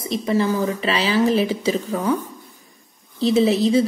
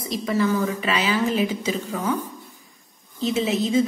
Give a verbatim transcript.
இப்போ நம்ம ஒரு ட்ரையாங்கிள் எடுத்துருக்கிறோம். இதில் இது